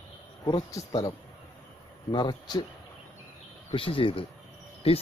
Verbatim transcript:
കുറച്ച് സ്ഥലം നിറച്ച് കൃഷി ചെയ്ത്